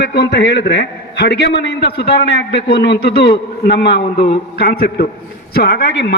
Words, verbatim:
ಬೇಕು ಅಂತ ಹೇಳಿದ್ರೆ ಅಡುಗೆ ಮನೆಯಿಂದ ಸುಧಾರಣೆ ಆಗಬೇಕು ಅನ್ನುವಂಥದ್ದು ನಮ್ಮ ಒಂದು ಕಾನ್ಸೆಪ್ಟು. ಸೊ ಹಾಗಾಗಿ